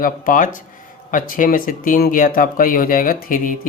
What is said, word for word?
पाँच और छः में से तीन गया तो आपका ये हो जाएगा थ्री।